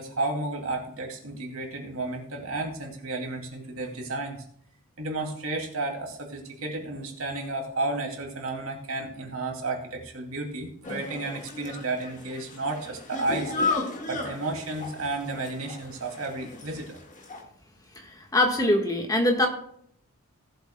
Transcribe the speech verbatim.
how Mughal architects integrated environmental and sensory elements into their designs. It demonstrates that a sophisticated understanding of how natural phenomena can enhance architectural beauty, creating an experience that engages not just the eyes, but the emotions and the imaginations of every visitor. Absolutely. And the